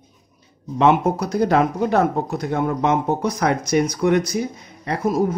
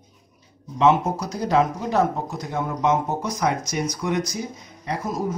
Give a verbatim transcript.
বাম পক্ষ থেকে ডান পক্ষ, ডান পক্ষ থেকে আমরা বাম পক্ষ সাইড চেঞ্জ করেছি। এখন